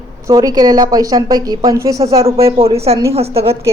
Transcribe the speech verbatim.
चोरी केलेल्या पैशांपैकी पंचवीस हजार रुपये पोलिसांनी हस्तगत केले.